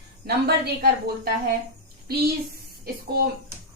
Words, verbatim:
number देकर बोलता है प्लीज इसको